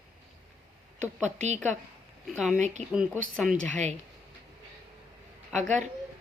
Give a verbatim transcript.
तो पति का काम है कि उनको समझाए। अगर